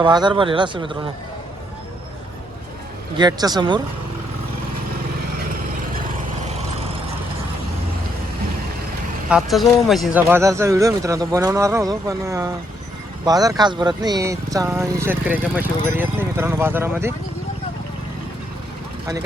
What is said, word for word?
बाजार भरलेला असतो मित्रांनो गेटच्या समोर. आजचा जो म्हशींचा बाजारचा व्हिडिओ मित्रांनो बनवणार नव्हतो, पण बाजार खास भरत नाही. चा शेतकऱ्याच्या म्हशी वगैरे येत नाही मित्रांनो बाजारामध्ये.